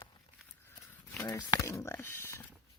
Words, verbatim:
Where's the English?